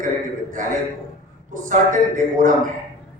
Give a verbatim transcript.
Collector विद्यालय को तो सर्टेन डेकोरम है।